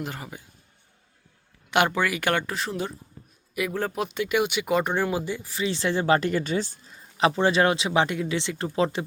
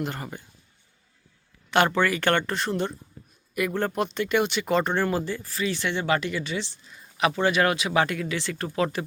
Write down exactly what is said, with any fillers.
সুন্দর হবে। তারপরে এই কালারটা সুন্দর। এগুলো প্রত্যেকটা হচ্ছে কটনের মধ্যে ফ্রি সাইজের বাটিকের ড্রেস। আপুরা যারা হচ্ছে বাটিকের ড্রেস একটু পরতে